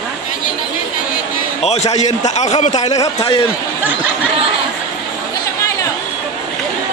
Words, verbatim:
อ๋อชาเย็นเอาเข้ามาถ่ายเลยครับชาเย็น